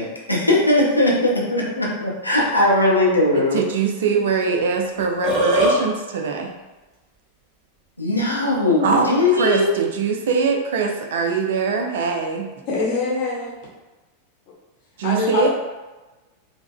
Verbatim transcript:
I really do. Did you see where he asked for reparations today? No. Oh, Chris, did you see it? Chris, are you there? Hey. Did you see it?